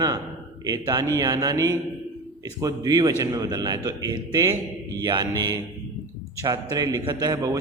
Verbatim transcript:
ना, एतानी यानानी इसको द्विवचन में बदलना है, तो एते याने। छात्रे लिखत है बहुवचन